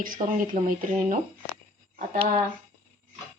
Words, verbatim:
Mix करून घेतलं मैत्रिणींनो. आता